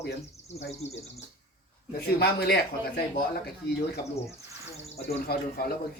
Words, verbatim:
เปลี่ยนผู้ไทยขี่เปลี่ยนแต่ซื้อมามือแรกเขาก็ใส่เบาะแล้วก็ขี่ย้อยกับลูกพอโดนเขาโดนเขาแล้วก็ขี่